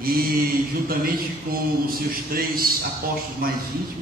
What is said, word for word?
e juntamente com os seus três apóstolos mais íntimos,